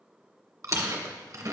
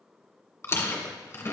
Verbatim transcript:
(no speech)